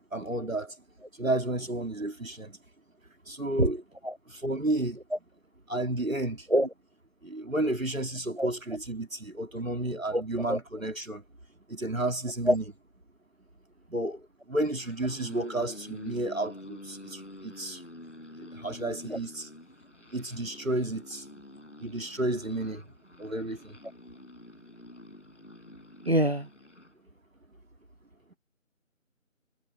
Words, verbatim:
and all that. So that's when someone is efficient. So for me, in the end, when efficiency supports creativity, autonomy, and human connection, it enhances meaning. But when it reduces workers to mere outputs, it's, it's how should I say it? It destroys it. It destroys the meaning of everything. Yeah.